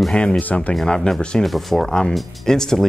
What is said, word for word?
You hand me something and I've never seen it before, I'm instantly